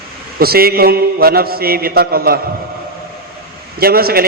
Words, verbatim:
Usikum wa nafsi bitaqallah. Jamaah sekalian